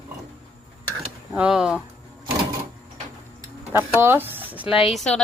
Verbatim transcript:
Oh. Tapos, slice. So,